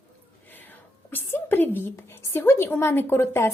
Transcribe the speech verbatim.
Усім привіт! Сьогодні у мене коротесеньке